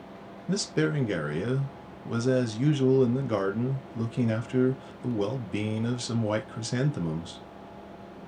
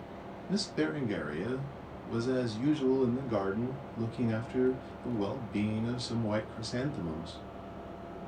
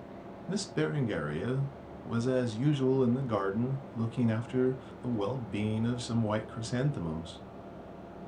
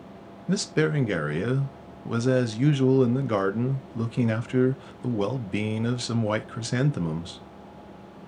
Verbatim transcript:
Miss Berengaria was as usual in the garden, looking after the well-being of some white chrysanthemums.